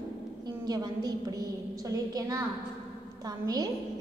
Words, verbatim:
இங்கே வந்து இப்படி சொல்லியிருக்கேனா தமிழ்